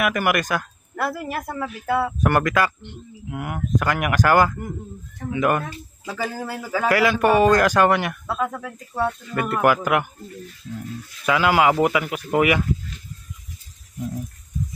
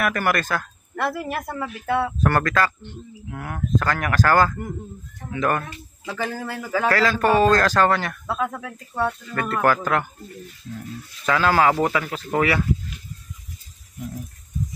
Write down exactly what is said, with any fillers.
Ate Marisa? Nandun niya sa Mabitak. Sa Mabitak? Mm-hmm. uh, sa kanyang asawa? Mm-hmm. Doon. Magaling naman mag-alaga. Kailan po uwi asawa niya? Baka sa twenty-four. twenty-four? Mm-hmm. Mm-hmm. Sana maabutan ko si Kuya. Mm-hmm.